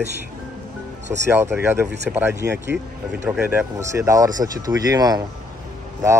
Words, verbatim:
social, tá ligado? Eu vim separadinho aqui, eu vim trocar ideia com você. Da hora essa atitude, hein, mano? Da